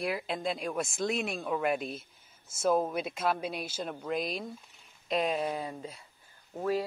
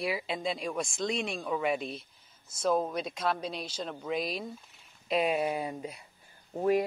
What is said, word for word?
here, and then it was leaning already. So with a combination of rain and wind,